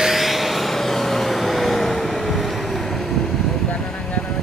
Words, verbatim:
(no speech)